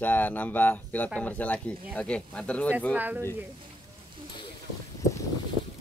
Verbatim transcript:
bisa nambah pilot komersial lagi. Ya. Oke, matur nuwun Bu.